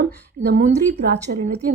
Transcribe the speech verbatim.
இந்த முந்திரி திராட்சை ரெண்டுத்தையும்